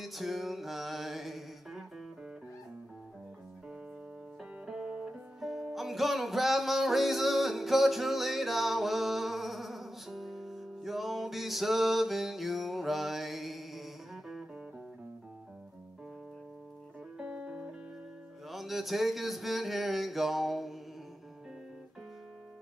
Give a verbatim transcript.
Tonight I'm gonna grab my razor and cut your late hours. You'll be serving you right. The Undertaker's been here and gone.